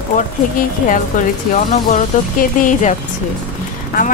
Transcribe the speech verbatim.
পর থেকেই খেয়াল করেছি অনবরত কেঁদেই যাচ্ছে।